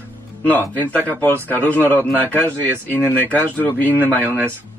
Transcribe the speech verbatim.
No, więc taka Polska różnorodna, każdy jest inny, każdy lubi inny majonez.